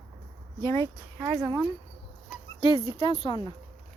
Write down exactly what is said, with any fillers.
Yemek her zaman gezdikten sonra.